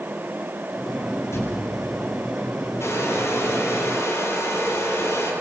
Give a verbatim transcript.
(no speech)